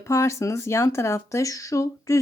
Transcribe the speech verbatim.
yaparsınız. Yan tarafta şu düz